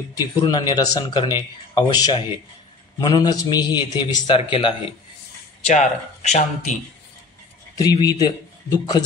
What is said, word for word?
युक्तिपूर्ण निरसन करणे अवश्य आहे, म्हणूनच मीही येथे विस्तार केला आहे. चार. क्षांती. त्रिविध दुःख